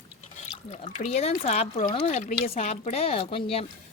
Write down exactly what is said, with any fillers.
அப்படியே தான் சாப்பிடணும். அப்படியே சாப்பிட கொஞ்சம்